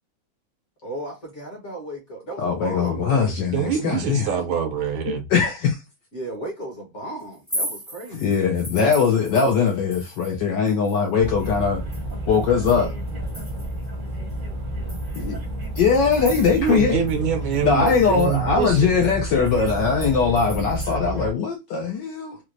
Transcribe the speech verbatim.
Oh, I forgot about Waco. That was oh, Waco was Gen X. We should stop while we're right here. Yeah, Waco's a bomb. That was crazy. Yeah, that was that was innovative right there. I ain't gonna lie, Waco kind of woke us up. Yeah, they they created. No, I ain't gonna. I'm a Gen Xer, but I ain't gonna lie. When I saw that, I was like, what the hell?